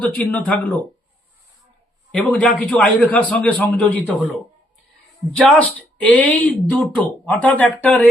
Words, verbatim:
চিহ্ন থাকলো এবং যা কিছু আয়ুরেখার সঙ্গে সংযোজিত হলো। জাস্ট এই দুটো, অর্থাৎ একটা